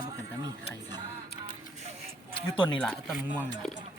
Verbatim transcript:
มันเป็นแต่มีไข่กันอยู่ต้นนี่แหละต้นม่วงนี่แหละ